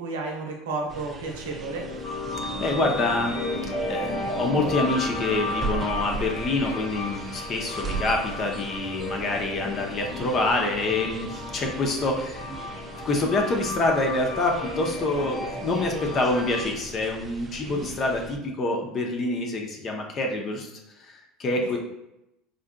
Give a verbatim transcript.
cui hai un ricordo piacevole? Beh, guarda, eh, ho molti amici che vivono a Berlino, quindi spesso mi capita di magari andarli a trovare e c'è questo, questo piatto di strada in realtà piuttosto non mi aspettavo mi piacesse, è un cibo di strada tipico berlinese che si chiama Currywurst, che è que-